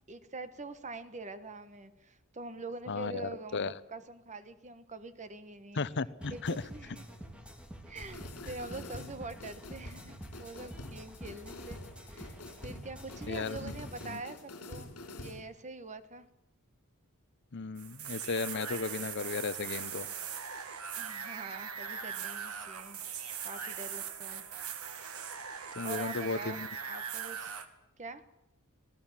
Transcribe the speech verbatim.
एक टाइप से वो साइन दे रहा था हमें। तो हम लोगों ने हाँ फिर यार वो तो है। मतलब कसम खा ली कि हम कभी करेंगे नहीं। फिर फिर हम लोग सबसे बहुत डरते हैं वो सब गेम खेलने से। फिर क्या, कुछ नहीं, हम यार लोगों ने बताया सबको ये ऐसे ही हुआ था। हम्म ऐसे यार मैं तो कभी ना करूँ यार ऐसे गेम तो। हाँ, कभी करने ही नहीं चाहिए, काफी डर लगता है। तुम और लोगों ने आप तो बहुत ही बताओ, आपका कुछ क्या?